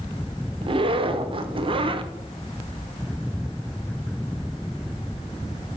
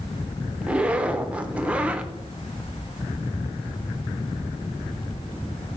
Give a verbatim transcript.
(no speech)